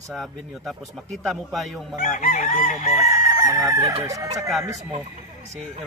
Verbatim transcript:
sa venue, tapos makita mo pa yung mga iniidolo mong mga breeders at saka mismo si